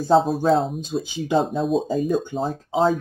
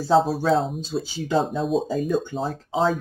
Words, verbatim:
There's other realms which you don't know what they look like. I